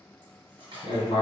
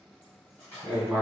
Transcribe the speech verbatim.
Evet,